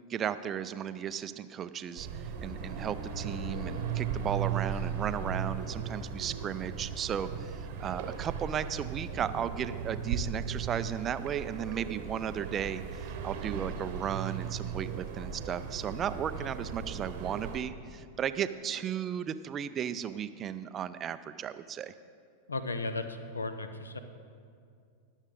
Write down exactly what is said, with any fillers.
get out there as one of the assistant coaches and and help the team and kick the ball around and run around, and sometimes we scrimmage. So uh, a couple nights a week I- I'll get a decent exercise in that way, and then maybe one other day I'll do like a run and some weightlifting and stuff. So I'm not working out as much as I want to be, but I get two to three days a week in on average, I would say. Okay, yeah, that's important exercise.